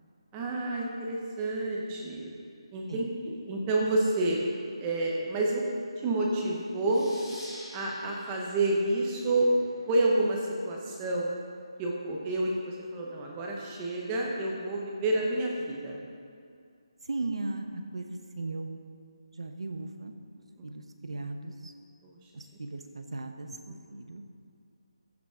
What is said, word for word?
Ah, interessante. Entendi. Então você, eh, mas o que te motivou a a fazer isso? Foi alguma situação que ocorreu e que você falou: "Não, agora chega, eu vou viver a minha vida"? Sim, a a coisa assim, eu já viúva, os filhos criados, Poxa, as filhas casadas com filho.